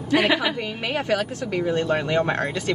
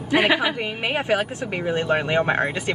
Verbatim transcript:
and accompanying me. I feel like this would be really lonely on my own, just